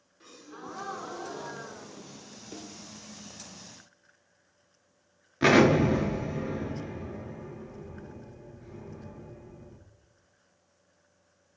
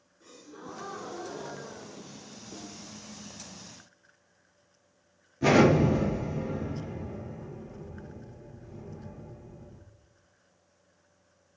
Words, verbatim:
(no speech)